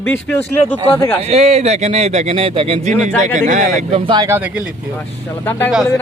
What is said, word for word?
বিশ piece litre দুধ কত থেকে আসে? এই দেখেন এই দেখেন এই দেখেন জিনিস দেখেন একদম জায়গা দেখে লিখতে। মাশাআল্লাহ দামটা বলে